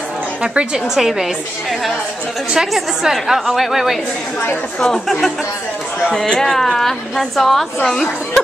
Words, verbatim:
At Bridget and Tay-Base. Check out the sweater. Oh, oh, wait, wait, wait. Let's get the full. Yeah, that's awesome.